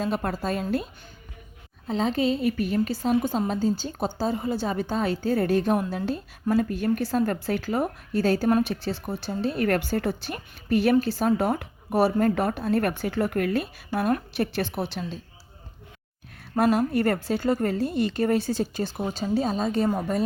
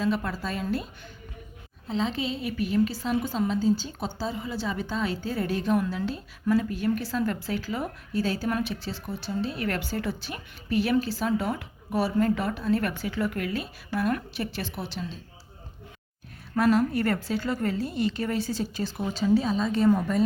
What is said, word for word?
విధంగా పడతాయండి. అలాగే ఈ పీఎం కిసాన్కు సంబంధించి కొత్త అర్హుల జాబితా అయితే రెడీగా ఉందండి. మన పీఎం కిసాన్ వెబ్సైట్లో ఇదైతే మనం చెక్ చేసుకోవచ్చండి. ఈ వెబ్సైట్ వచ్చి PM Kisan dot government dot అనే వెబ్సైట్లోకి వెళ్ళి మనం చెక్ చేసుకోవచ్చండి. మనం ఈ వెబ్సైట్లోకి వెళ్ళి ఈకేవైసీ చెక్ చేసుకోవచ్చండి. అలాగే మొబైల్